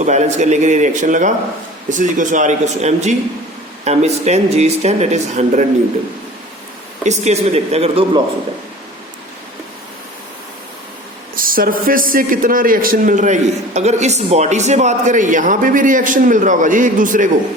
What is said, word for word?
तो बैलेंस करने के लिए रिएक्शन लगा, this is equal to are equal to M G, M is ten, ji is ten, that is hundred Newton. इस case में देखते हैं अगर दो ब्लॉक्स होता है, सरफेस से कितना रिएक्शन मिल रहा है ये, अगर इस बॉडी से बात करें यहां पे भी रिएक्शन मिल रहा होगा जी एक दूसरे को,